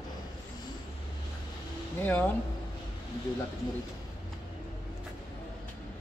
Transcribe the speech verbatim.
Ngayon, medyo lapit mo rito.